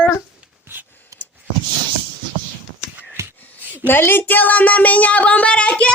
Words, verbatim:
Налетела на меня бомба-ракета!